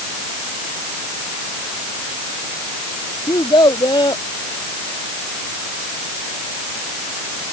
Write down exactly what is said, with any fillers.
You go, dog.